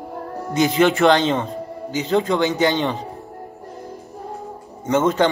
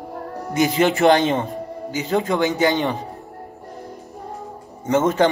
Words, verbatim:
dieciocho años, dieciocho o veinte años. Me gusta